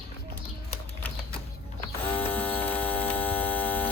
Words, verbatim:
(no speech)